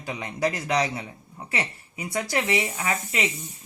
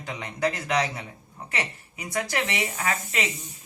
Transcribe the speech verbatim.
line, that is diagonal line. Okay, in such a way I have to take